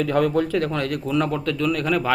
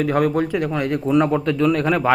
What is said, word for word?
যেভাবে বলছে দেখুন এই যে ঘূর্ণাবর্তের জন্য এখানে